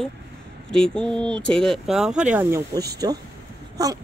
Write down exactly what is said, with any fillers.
그리고 제가 화려한 연꽃이죠. 황,